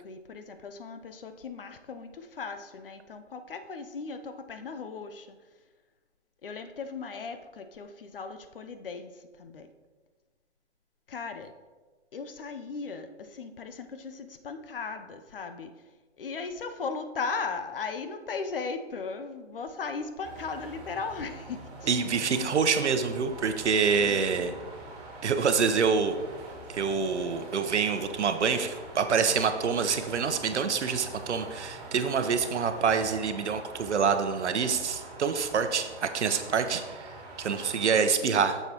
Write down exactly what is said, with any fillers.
E, por exemplo, eu sou uma pessoa que marca muito fácil, né? Então, qualquer coisinha eu tô com a perna roxa. Eu lembro que teve uma época que eu fiz aula de pole dance também. Cara, eu saía, assim, parecendo que eu tinha sido espancada, sabe? E aí, se eu for lutar, aí não tem jeito. Eu vou sair espancada, literalmente. E, e fica roxo mesmo, viu? Porque eu, às vezes, eu, eu, eu venho, vou tomar banho, aparece hematomas, assim, que eu falei, nossa, mas de onde surgiu esse hematoma? Teve uma vez que um rapaz, ele me deu uma cotovelada no nariz, tão forte, aqui nessa parte, que eu não conseguia espirrar.